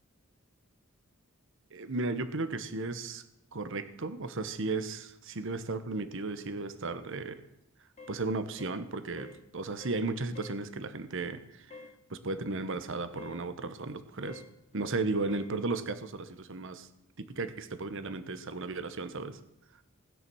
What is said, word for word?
Eh, Mira, yo opino que sí es correcto, o sea, sí es, sí debe estar permitido y sí debe estar, eh, pues ser una opción, porque, o sea, sí hay muchas situaciones que la gente, pues puede terminar embarazada por una u otra razón, las mujeres. No sé, digo, en el peor de los casos, o la situación más típica que se te puede venir a la mente es alguna violación, ¿sabes?